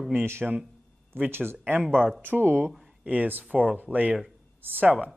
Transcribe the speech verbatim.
recognition, which is M bar two, is for layer seven.